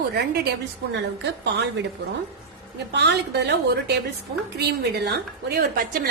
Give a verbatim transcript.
ஒரு ரெண்டு table spoon அளவுக்கு பால் விட போறோம். இங்க பாலுக்கு பதிலா ஒரு டேபிள் ஸ்பூன் கிரீம் விடலாம். ஒரே ஒரு பச்சை